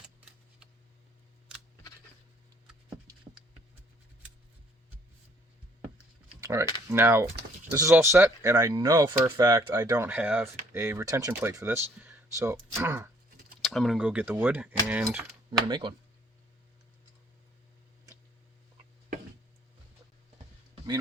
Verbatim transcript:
All right, now this is all set, and I know for a fact I don't have a retention plate for this, so I'm gonna go get the wood and I'm gonna make one.